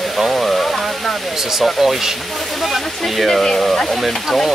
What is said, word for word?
Euh, on se sent enrichi et euh, en même temps